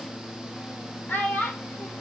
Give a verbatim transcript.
I